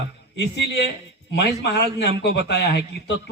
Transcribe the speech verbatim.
इसीलिए महेश महाराज ने हमको बताया है कि तत्व